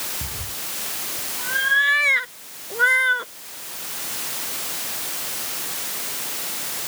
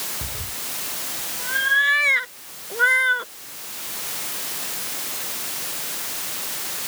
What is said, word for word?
(no speech)